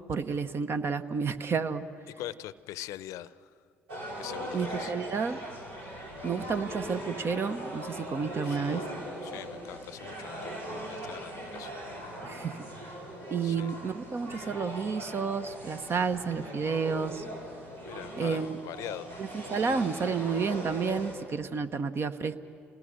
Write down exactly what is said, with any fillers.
porque les encantan las comidas que hago. ¿Y cuál es tu especialidad? ¿Qué se Mi gusta más? especialidad, me gusta mucho hacer puchero, no sé si comiste alguna vez. Sí, me encanta, hace mucho que no como este eso. Sí, Y me gusta mucho hacer los guisos, las salsas, los fideos. mira, Eh, está variado. las ensaladas me salen muy bien también, si quieres una alternativa fresca